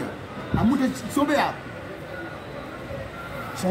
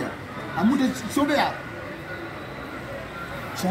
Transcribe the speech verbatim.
amude sobe ya